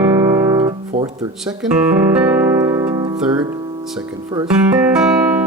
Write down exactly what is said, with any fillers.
fourth, third, second, third, second, first,